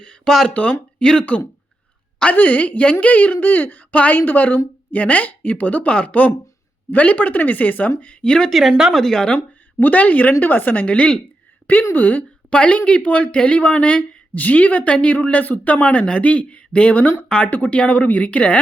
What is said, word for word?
பார்த்தோம் இருக்கும். அது எங்கே இருந்து பாய்ந்து வரும் என இப்போது பார்ப்போம். வெளிப்படுத்தின விசேஷம் இருபத்தி ரெண்டாம் அதிகாரம் முதல் இரண்டு வசனங்களில், பின்பு பளிங்கை போல் தெளிவான ஜீவ தண்ணீருள்ள சுத்தமான நதி, தேவனும் ஆட்டுக்குட்டியானவரும் இருக்கிற